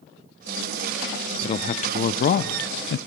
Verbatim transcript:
I don't have to go abroad.